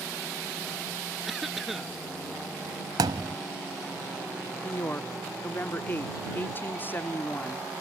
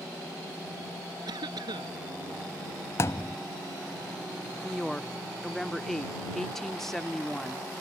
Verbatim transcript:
New York, November eighth, eighteen seventy-one.